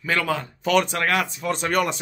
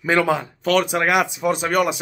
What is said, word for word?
Meno male. Forza ragazzi, forza Viola.